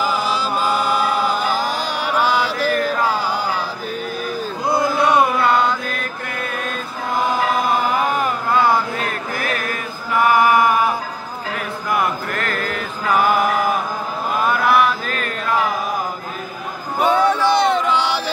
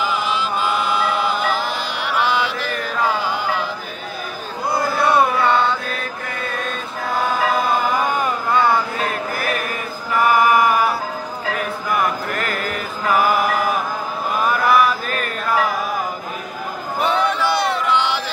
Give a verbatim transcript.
राधे राधे बोलो राधे कृष्णा राधे कृष्णा कृष्णा कृष्णा राधे राधे बोलो